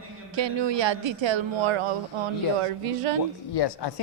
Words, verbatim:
Can you yeah, detail more of, on yes. your vision? Well, yes, I think